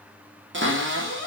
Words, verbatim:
(no speech)